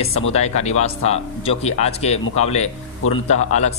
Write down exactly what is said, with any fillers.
इस समुदाय का निवास था, जो कि आज के मुकाबले पूर्णतः अलग